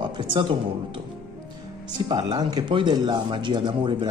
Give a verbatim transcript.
Ho apprezzato molto. Si parla anche poi della magia d'amore brasiliana.